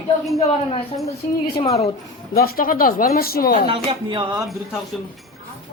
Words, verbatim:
কিনতে পারে না, চিনি গেছি মারত দশ টাকা দশ বার মারছি।